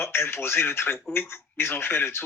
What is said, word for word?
imposé le traité, ils ont fait le tour.